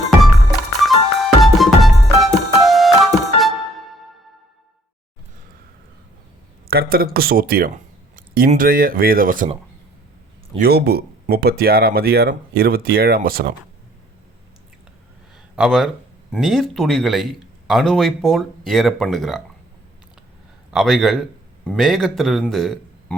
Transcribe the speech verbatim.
கர்த்தருக்கு சோத்திரம். இன்றைய வேத வசனம் யோபு முப்பத்தி ஆறாம் அதிகாரம் இருபத்தி ஏழாம் வசனம். அவர் நீர்த்துளிகளை அணுவை போல் ஏற பண்ணுகிறார், அவைகள் மேகத்திலிருந்து